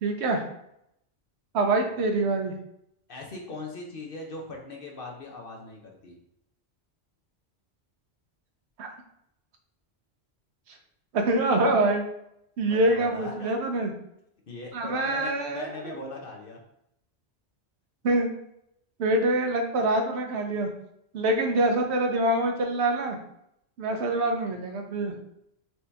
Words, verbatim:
ठीक है। अब भाई तेरी बारी। ऐसी कौन सी चीज है जो फटने के बाद भी आवाज नहीं करती? भाई ये बता क्या बता। पूछ लिया तूने? ये तो अबे मैंने मैंने भी बोला खा लिया। पेट में लगता रहा तूने खा लिया, लेकिन जैसा तेरा दिमाग में चल रहा है ना, वैसा जवाब नहीं मिलेगा तुझे।